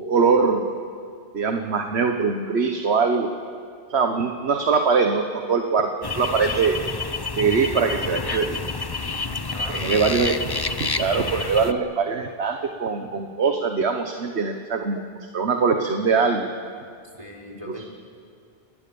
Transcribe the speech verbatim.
color, digamos, más neutro, un gris o algo. O sea, una sola pared, no, no todo el cuarto, una sola pared de, de gris para que se vea chévere. Ponerle varios, claro, ponerle varios, varios estantes con, con cosas, digamos, ¿sí me entienden? O sea, como, como si fuera una colección de algo. Sí, yo,